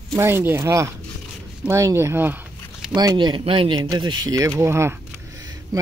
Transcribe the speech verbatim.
慢一点哈，慢一点哈，慢一点，慢一点，这是斜坡哈。